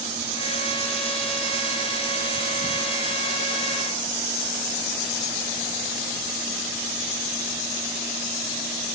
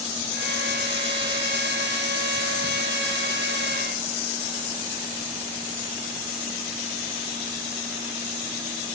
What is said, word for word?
(no speech)